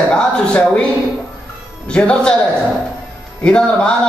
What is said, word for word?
سبعة تساوي جذر ثلاثة. إذا أربعة